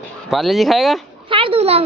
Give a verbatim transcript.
पार्ले जी खाएगा?